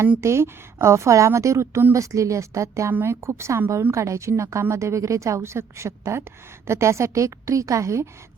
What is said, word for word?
आणि ते फळामध्ये रुतून बसलेली असतात, त्यामुळे खूप सांभाळून काढायची, नकामध्ये वगैरे जाऊ शक शकतात तर त्यासाठी एक ट्रिक आहे.